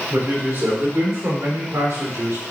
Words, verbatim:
But there is evidence from many passages